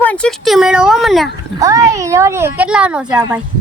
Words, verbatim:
IPhone sixty મેળવો મને. ઓય લેવા દે કેટલાનો છે આ ભાઈ?